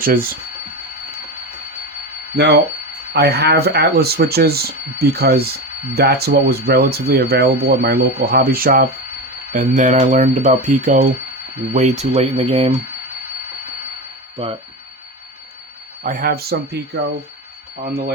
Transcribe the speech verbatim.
switches. Now, I have Atlas switches because that's what was relatively available at my local hobby shop. And then I learned about Pico way too late in the game. But I have some Pico on the